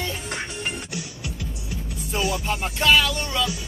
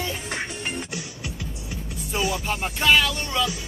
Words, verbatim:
So I pop my collar up.